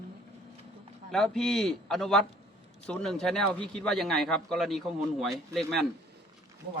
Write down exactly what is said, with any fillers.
แล้วพี่อนุวัฒน์ศูนย์หนึ่ง Channel พี่คิดว่ายังไงครับกรณีข้อมูลหวยเลขแม่น